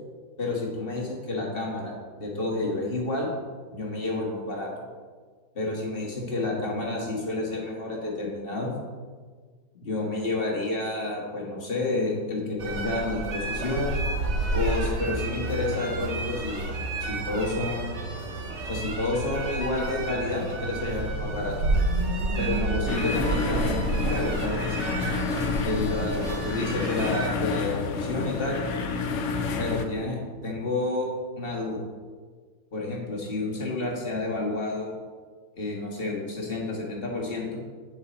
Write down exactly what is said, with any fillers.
Pero si tú me dices que la cámara de todos ellos es igual, yo me llevo el más barato. Pero si me dicen que la cámara sí suele ser mejor a determinados, yo me llevaría, pues no sé, el que tenga mi posición, o si, pero si me interesa de pronto si, si todos son, o si todos son igual de calidad, me interesa llevar el más barato. Pero no, si me dice que la, la posición y tal, pero tiene, tengo una duda. Por ejemplo, si un celular se ha devaluado, eh, no sé, un sesenta, setenta por ciento,